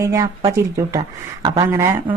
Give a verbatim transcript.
കഴിഞ്ഞാൽ അപ്പ ചിരിക്കൂട്ടാ. അപ്പൊ അങ്ങനെ